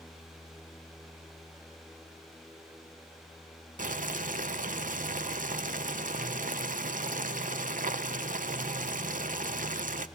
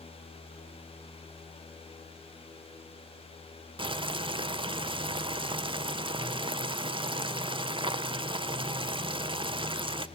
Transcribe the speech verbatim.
(no speech)